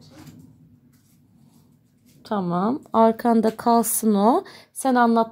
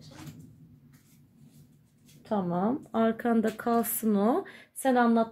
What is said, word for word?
Tamam. Arkanda kalsın o. Sen anlat.